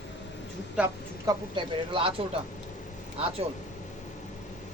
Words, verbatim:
ঝুটটা ঝুট কাপড় টাইপের, এটা হলো আঁচলটা, আঁচল